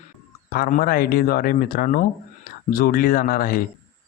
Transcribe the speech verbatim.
Farmer I डीद्वारे मित्रांनो जोडली जाणार आहे।